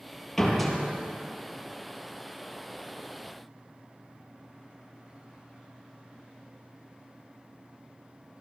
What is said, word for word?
(no speech)